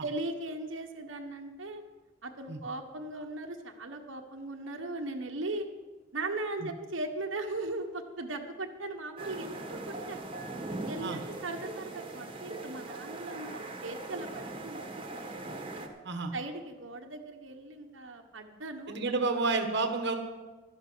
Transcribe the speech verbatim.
అవును. తెలియక ఏం చేసేదాన్నంటే, అతను హ్మ్. కోపంగా ఉన్నారు, చాలా కోపంగా ఉన్నారు. నేనెళ్ళి నాన్న అని హ్మ్. చెప్పి చేతి మీద ఒక్క దెబ్బ కొట్టాను మామూలుగా ఎత్తుకొని కొట్టాను. ఎళ్లి ఆ! అంటే సరదా సరదాగా కొడితే ఇక మా నాన్న నన్ను చేత్తో ఇలా పట్టుకొని తోసేసారు. ఆహా! సైడ్‌కి గోడ దగ్గరికెళ్ళి ఇంకా పడ్డాను. ఎందుకంటే పాపం ఆయన కోపంగా